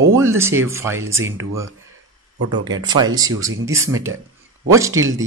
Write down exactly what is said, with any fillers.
all the saved files into a AutoCAD files using this method. Watch till the